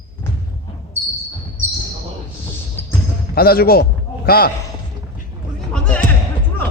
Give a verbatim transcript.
받아주고 가.